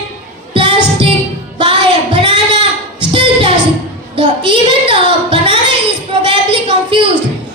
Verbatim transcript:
Plastic by a banana, still plastic. The, even the banana is probably confused